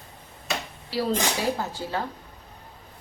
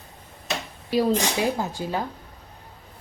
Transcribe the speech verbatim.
येऊन देते भाजीला.